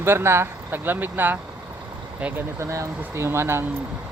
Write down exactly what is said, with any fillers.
December na, taglamig na, kaya ganito na yung sistema ng